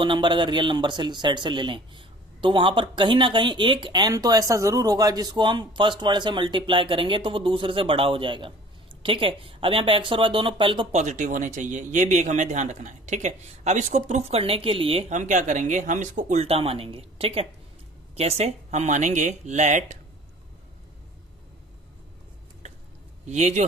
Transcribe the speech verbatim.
Number अगर real number से set से ले लें तो वहां पर कहीं ना कहीं एक एन तो ऐसा जरूर होगा जिसको हम फर्स्ट वाले से मल्टीप्लाई करेंगे तो वो दूसरे से बड़ा हो जाएगा। ठीक है, अब यहाँ पे एक्स और वाई दोनों पहले तो पॉजिटिव होने चाहिए, ये भी एक हमें ध्यान रखना है। ठीक है, अब इसको प्रूफ करने के लिए हम क्या करेंगे, हम इसको उल्टा मानेंगे। ठीक है, कैसे हम मानेंगे, लेट ये जो